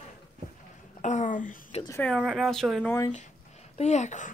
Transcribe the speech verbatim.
Um, get the fan on right now, it's really annoying. But yeah,